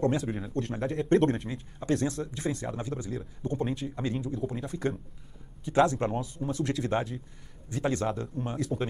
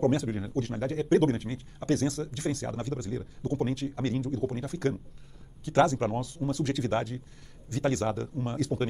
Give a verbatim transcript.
promessa de originalidade é predominantemente a presença diferenciada na vida brasileira do componente ameríndio e do componente africano, que trazem para nós uma subjetividade vitalizada, uma espontaneidade.